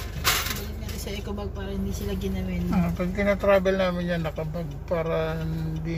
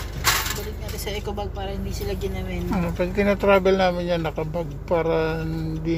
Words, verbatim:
Balik natin sa eco bag para hindi sila ginawin. Ah, pag tina-travel namin yan, nakabag para hindi